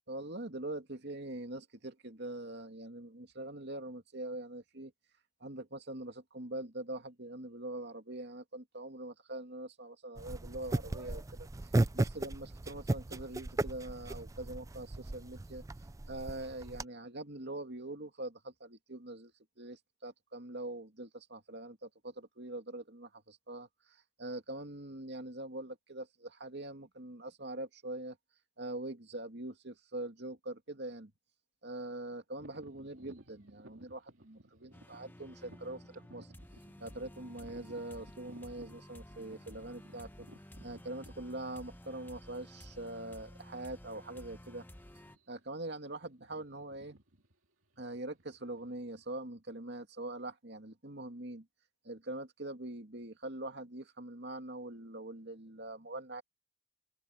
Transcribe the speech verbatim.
والله دلوقتي في ناس كتير كده، يعني مش الأغاني اللي هي الرومانسية أوي، يعني في عندك مثلا رشاد قنبال، ده ده واحد بيغني باللغة العربية. يعني أنا كنت عمري ما أتخيل إن أنا أسمع مثلا أغاني باللغة العربية أو كده، بس لما شفت له مثلا كذا ريلز كده أو كذا موقع على السوشيال ميديا، آه يعني عجبني اللي هو بيقوله، فدخلت على اليوتيوب نزلت البلاي ليست بتاعته كاملة وفضلت أسمع في الأغاني بتاعته فترة طويلة لدرجة إن أنا حفظتها. آه كمان يعني زي ما بقول لك كده، في- حاليا ممكن أسمع راب شوية، آه ويجز، أبي يوسف، آه، الجوكر كده يعني. آه كمان بحب منير جدا، يعني منير واحد من المطربين عدوا مش هيتكرروا في تاريخ مصر. يعني طريقته مميزة، أسلوبه مميز مثلا في, في الأغاني بتاعته. آه كلماته كلها محترمة، ما فيهاش آه إيحاءات أو حاجة زي كده. آه كمان يعني الواحد بيحاول إن هو إيه، آه، يركز في الأغنية سواء من كلمات سواء لحن، يعني الاتنين مهمين. الكلمات كده بي- بيخلي الواحد يفهم المعنى وال- واللي المغني